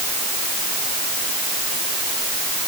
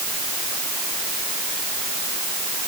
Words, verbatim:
(no speech)